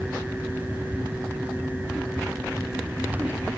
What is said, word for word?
(no speech)